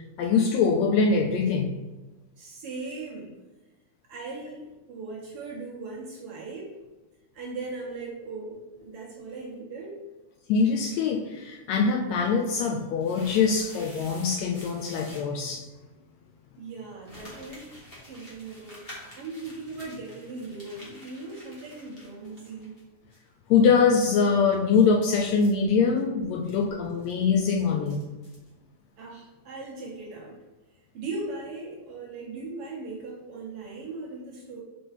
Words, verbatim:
I used to overblend everything. Same. I'll watch her do one swipe and then I'm like, oh, that's all I needed. Seriously, and her palettes are gorgeous for warm skin tones like yours. Yeah, that was like thinking about. I'm thinking about getting a new one. You know, something bronzy. Huda's uh, nude obsession medium would look amazing on you. Ah, I'll check it out. Do you buy uh, like do you buy makeup online or in the store?